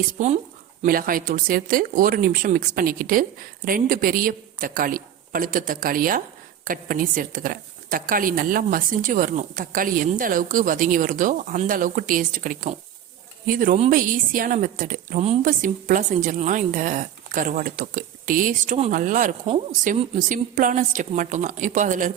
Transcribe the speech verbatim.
Spoon மிளகாய் தூள் சேர்த்து ஒரு நிமிஷம் மிக்ஸ் பண்ணிக்கிட்டு ரெண்டு பெரிய தக்காளி பழுத்த தக்காளியாக கட் பண்ணி சேர்த்துக்கிறேன். தக்காளி நல்லா மசிஞ்சு வரணும். தக்காளி எந்த அளவுக்கு வதங்கி வருதோ அந்த அளவுக்கு டேஸ்ட் கிடைக்கும். இது ரொம்ப ஈஸியான மெத்தடு, ரொம்ப சிம்பிளாக செஞ்சிடலாம். இந்த கருவாடு தொக்கு டேஸ்ட்டும் நல்லா இருக்கும். சிம் சிம்பிளான ஸ்டெப் மட்டும்தான். இப்போ அதில் இருக்க